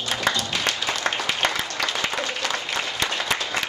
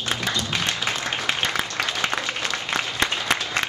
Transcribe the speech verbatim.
(no speech)